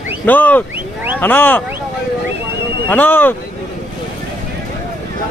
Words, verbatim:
అన్నా అన్నా